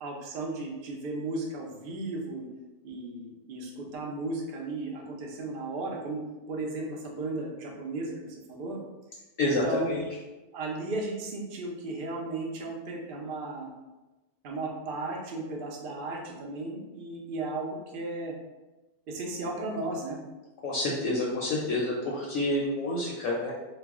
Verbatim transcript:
a opção de de ver música ao vivo e e escutar música ali acontecendo na hora, como, por exemplo, essa banda japonesa que você falou. Então, Exatamente. ali a gente sentiu que realmente é um pe é uma é uma parte, um pedaço da arte também, e e é algo que é essencial para nós, né. Com certeza, com certeza, porque música, né